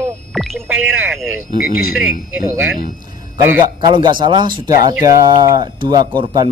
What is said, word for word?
Kim Pangeran di distrik gitu kan. Kalau nggak kalau nggak salah sudah ada dua korban